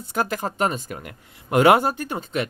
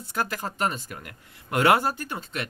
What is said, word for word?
使って買ったんですけどね。まあ、裏技って言っても結構や